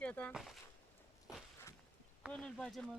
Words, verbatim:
Coğrafyadan Gönül bacımız